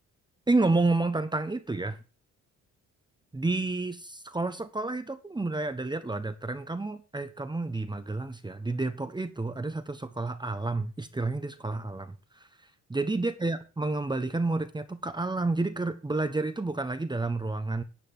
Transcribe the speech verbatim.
Ini ngomong-ngomong tentang itu ya, di sekolah-sekolah itu aku mulai ada lihat loh ada tren kamu eh kamu di Magelang sih ya. Di Depok itu ada satu sekolah alam, istilahnya di sekolah alam. Jadi dia kayak mengembalikan muridnya tuh ke alam. Jadi ke- belajar itu bukan lagi dalam ruangan